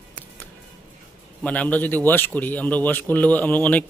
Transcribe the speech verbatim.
মানে আমরা যদি ওয়াশ করি, আমরা ওয়াশ করলেও আমরা অনেক